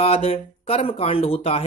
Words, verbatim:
बाद कर्म कांड होता है।